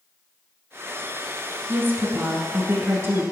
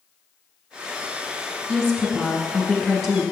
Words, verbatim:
Yes, Papa, I think I do.